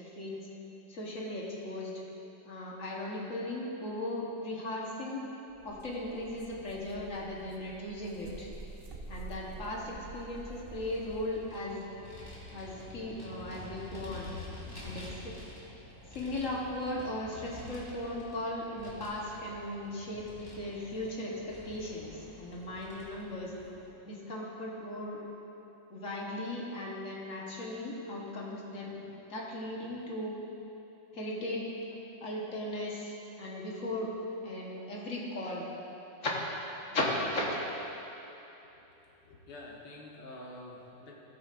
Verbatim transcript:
feels socially exposed. Uh, ironically, over rehearsing often increases the pressure rather than reducing it, and that past experiences play a role as as key uh, as we go on. And a si- single awkward or stressful phone call in the past can shape their future expectations, and the mind remembers discomfort more widely and then naturally outcomes then that leading to heritage alterness and before and every call. Yeah, I think uh, the